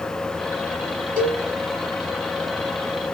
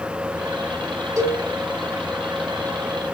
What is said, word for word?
(no speech)